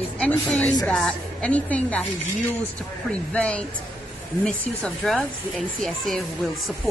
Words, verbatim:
Anything that anything that is used to prevent misuse of drugs, the N C S A will support.